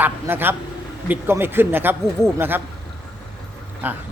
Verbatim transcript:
ตัดนะครับบิดก็ไม่ขึ้นนะครับวูบๆนะครับอ่ะ